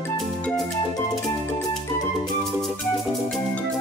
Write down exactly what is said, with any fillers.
(no speech)